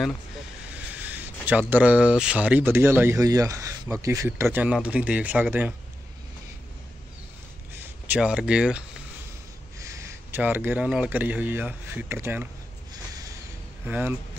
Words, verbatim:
चादर सारी वधिया लाई हुई आ। बाकी फीटर चैना तुसीं देख सकते हैं, चार गेयर चार गेयरां नाल करी हुई आ फीटर चैन।